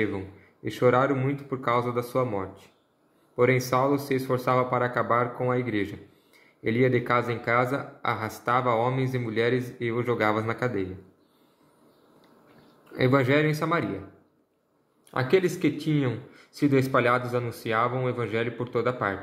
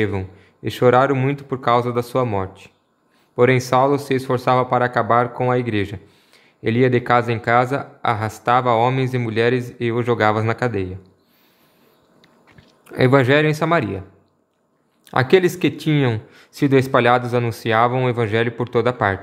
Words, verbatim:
e choraram muito por causa da sua morte. Porém Saulo se esforçava para acabar com a igreja. Ele ia de casa em casa, arrastava homens e mulheres e os jogava na cadeia. Evangelho em Samaria. Aqueles que tinham sido espalhados anunciavam o evangelho por toda parte.